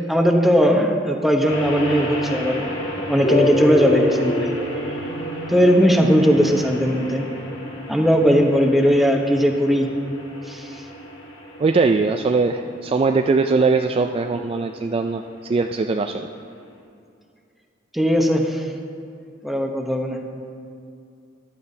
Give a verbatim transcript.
আমাদের তো কয়েকজন আবার নিয়োগ হচ্ছে, আবার অনেকে নাকি চলে যাবে রিসেন্টলি। তো এরকমই সাফল্য চলতেছে স্যারদের মধ্যে। আমরাও কয়েকদিন পরে বের হইয়া কি যে করি। ওইটাই আসলে, সময় দেখতে দেখতে চলে গেছে সব, এখন মানে চিন্তা ভাবনা সিরিয়াস হতে হবে আসলে। ঠিক আছে, পরে আবার কথা হবে না।